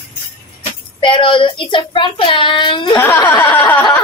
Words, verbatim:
Pero it's a prank lang.